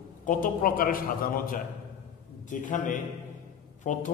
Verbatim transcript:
কত প্রকারে সাজানো যায়, যেখানে প্রথম